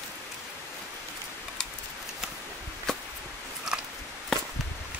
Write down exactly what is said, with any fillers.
(no speech)